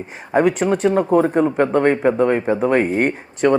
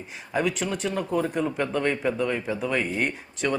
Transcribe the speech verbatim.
అవి చిన్న చిన్న కోరికలు పెద్దవై పెద్దవై పెద్దవై చివరి